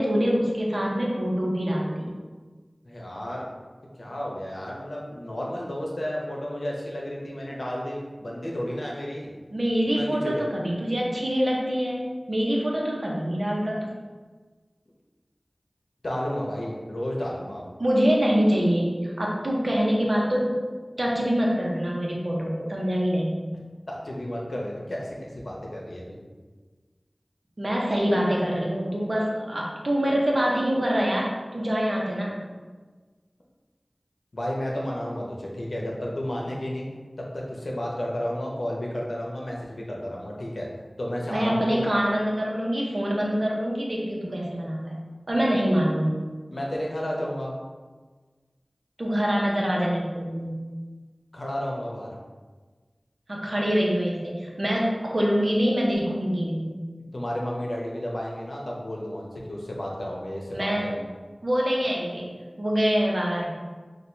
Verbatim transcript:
तूने उसके साथ में फ़ोटो भी डाल दी। अरे यार, ये क्या हो गया यार? मतलब नॉर्मल दोस्त है, फोटो मुझे अच्छी लग रही थी, मैंने डाल दी। बनती थोड़ी ना है मेरी। मेरी इतना क्यों फ़ोटो तो चिढ़े? कभी तुझे अच्छी नहीं लगती है। मेरी फ़ोटो तो कभी नहीं डालता तू। डालूंगा भाई, रोज डालूंगा अब। मुझे नहीं चाहिए। अब तू कहने के बाद तो टच भी मत कर देना मेरी फ़ोटो को, समझा कि नहीं? टच भी मत कर देना, कैसी कैसी बातें कर रही है तू? मैं सही बातें कर रही हूँ, तू बस अब तू मेरे से बात ही क्यों कर रहा है यार? तू जा यहाँ से ना। भाई मैं तो मनाऊंगा तुझे, ठीक है? जब तक तू मानेगी नहीं तब तक तुझसे बात करता रहूंगा, कॉल भी करता रहूंगा, मैसेज भी करता रहूंगा, ठीक है? तो मैं मैं चाह रहा हूँ अपने तू। कान बंद कर लूंगी, फोन बंद कर लूंगी, देखती हूँ तू कैसे मनाता है। और मैं नहीं मानूंगी। मैं तेरे घर आ जाऊंगा। तू घर आ, मैं दरवाजा नहीं खोलूंगी। खड़ा रहूंगा बाहर। हाँ, खड़ी रही हो ऐसे। मैं खोलूंगी नहीं, मैं देखूंगी नहीं। तुम्हारे मम्मी डैडी भी जब आएंगे ना तब बोल दूंगा उनसे कि उससे बात कराओ भैया, इससे बात मैं करो। वो नहीं आएंगे। वो गए हैं बाहर।